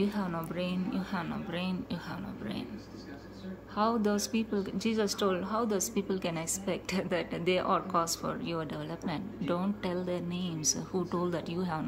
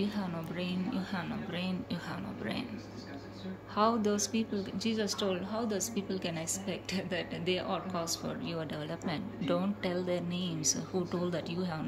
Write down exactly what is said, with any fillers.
You have no brain, you have no brain, you have no brain. How those people, Jesus told, how those people can expect that they are cause for your development? Don't tell their names who told that you have